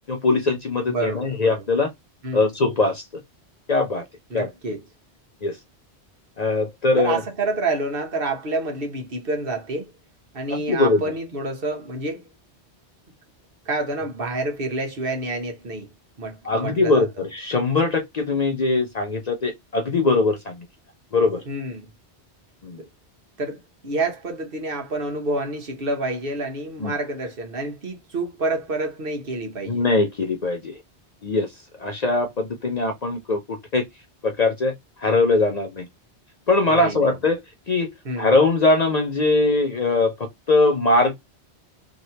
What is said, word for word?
किंवा पोलिसांची मदत घेणं बरोबर. हे आपल्याला हं. अ, सोपं असतं. क्या बात है! क्या नक्कीच. येस. अ, तर तर असं करत राहिलो ना, तर आपल्यामधली भीती पण जाते आणि अगदी बरोबर. आपणही थोडंसं म्हणजे काय होतं ना, बाहेर फिरल्याशिवाय ज्ञान येत नाही म्हट अगदी म्हटलं जातं. बरोबर. शंभर टक्के तुम्ही जे सांगितलं ते अगदी बरोबर सांगितलं. बरोबर. हं. म्हणजे तर याच पद्धतीने आपण अनुभवांनी शिकलं पाहिजेल आणि हं. मार्गदर्शन आणि ती चूक परत-परत नाही केली पाहिजे. नाही केली पाहिजे. येस. अशा पद्धतीने आपण क कुठल्याही प्रकारचे हरवले जाणार नाही. पण मला नाही, असं नाही. वाटतं, की हं. हरवून जाणं म्हणजे अ, फक्त मार्ग